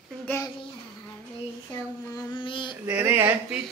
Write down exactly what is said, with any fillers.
Daddy, happy so mommy. Daddy, happy.